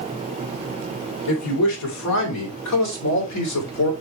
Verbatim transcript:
If you wish to fry meat, cut a small piece of pork